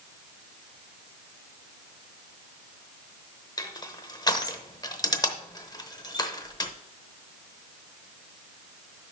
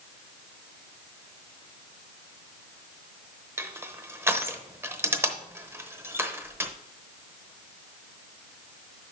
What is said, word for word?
(no speech)